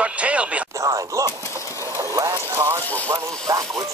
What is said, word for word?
Our tail behind. Look, the last cars were running backwards.